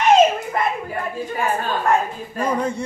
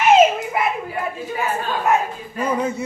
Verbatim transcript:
Hey, we ready? We ready to do that. No, no, you.